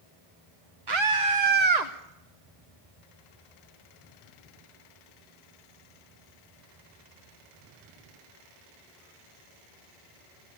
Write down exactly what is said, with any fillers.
(no speech)